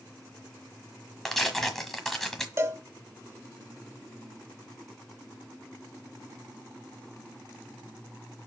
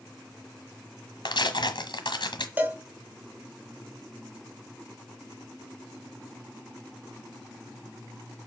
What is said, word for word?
(no speech)